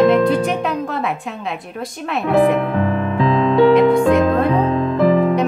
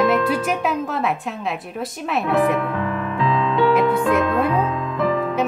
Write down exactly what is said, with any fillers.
그다음에 둘째 단과 마찬가지로 씨 마이너 세븐, 에프 세븐,